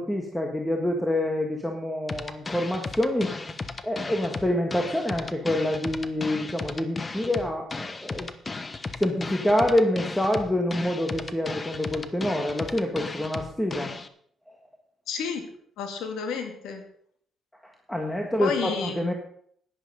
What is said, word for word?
colpisca, che dia due o tre, diciamo, informazioni. È, è una sperimentazione anche quella di, diciamo, di riuscire a semplificare il messaggio in un modo che sia secondo quel tenore. Alla fine può essere una sfida. Sì, assolutamente. Al netto del fatto che ne...